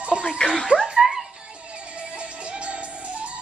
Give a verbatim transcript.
Oh my god.